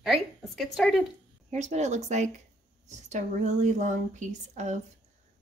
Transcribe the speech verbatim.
All right, let's get started. Here's what it looks like. It's just a really long piece of